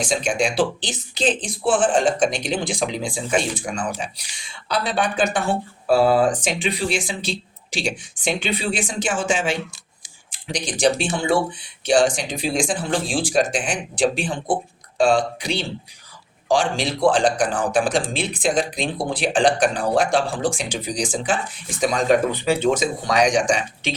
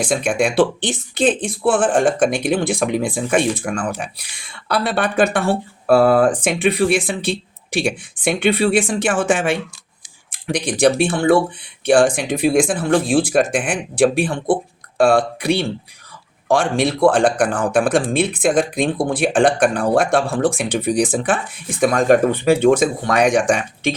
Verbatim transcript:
कहते हैं। तो इसके इसको अगर अलग करने के लिए मुझे सब्लिमेशन का यूज करना होता है। अब मैं बात करता हूँ सेंट्रीफ्यूगेशन की। ठीक है, सेंट्रीफ्यूगेशन क्या होता है भाई? देखिए, जब भी हम लोग सेंट्रीफ्यूगेशन हम लोग यूज करते हैं जब भी हमको क्रीम और मिल्क को अलग करना होता है, मतलब मिल्क से अगर क्रीम को मुझे अलग करना हुआ तब हम लोग सेंट्रीफ्यूगेशन का इस्तेमाल करते हैं। उसमें जोर से घुमाया जाता है। ठीक है।